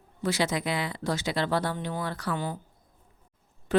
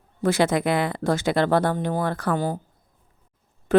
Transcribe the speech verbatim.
বসে থেকে দশ টাকার বাদাম নেবো আর খামো।